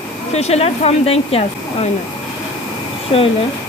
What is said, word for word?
Köşeler tam denk gelsin. Aynen. Şöyle.